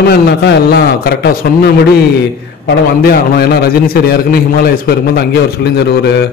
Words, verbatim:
இல்லைனாக்கா எல்லாம் கரெக்டாக சொன்னபடி படம் வந்தே ஆகணும். ஏன்னா ரஜினி சார் ஏற்கனவே ஹிமாலயஸ் போயிருக்கும்போது அங்கேயே அவர் சொல்லியிருந்தார், ஒரு